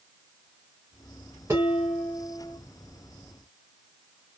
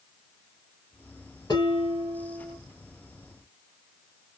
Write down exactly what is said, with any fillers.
(no speech)